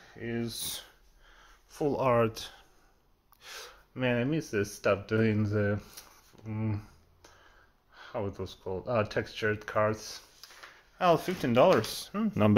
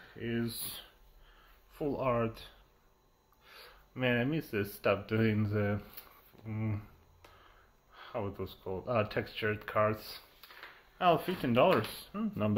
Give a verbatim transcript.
is full art. Man, I miss this stuff doing the um, how it was called, uh, textured cards. Oh, fifteen dollars, hmm, not bad.